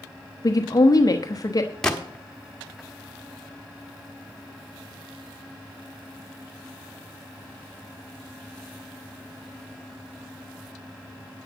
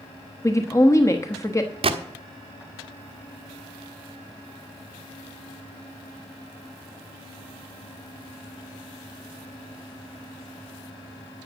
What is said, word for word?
We could only make her forget.